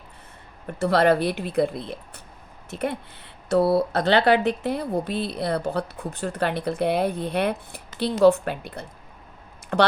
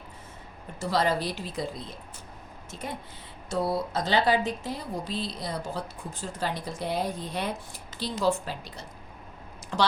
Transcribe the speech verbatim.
और तुम्हारा वेट भी कर रही है, ठीक है। तो अगला कार्ड देखते हैं, वो भी बहुत खूबसूरत कार्ड निकल के आया है। ये है किंग ऑफ पेंटिकल।